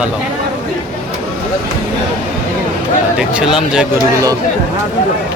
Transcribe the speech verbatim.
ভালো দেখছিলাম যে গরুগুলো